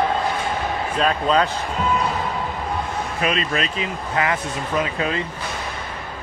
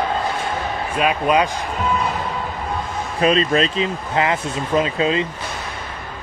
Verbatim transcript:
Zach West. Cody braking. Pass is in front of Cody.